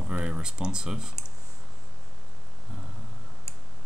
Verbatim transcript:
very responsive.